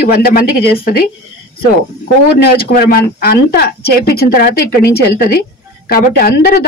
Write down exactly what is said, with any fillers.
వంద మందికి చేస్తుంది. సో కోవూరు నియోజకవర్గం అంతా చేపించిన తర్వాత ఇక్కడి నుంచి వెళ్తుంది. కాబట్టి అందరూ